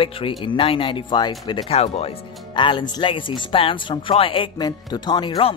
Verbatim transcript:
victory in nine ninety-five with the Cowboys. Allen's legacy spans from Troy Aikman to Tony Romo.